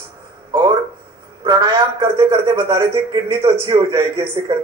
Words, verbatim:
और प्राणायाम करते करते बता रहे थे किडनी तो अच्छी हो जाएगी ऐसे करते